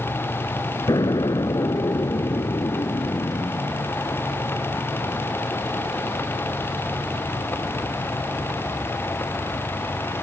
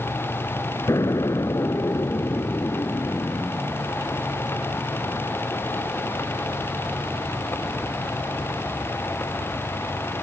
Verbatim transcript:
(no speech)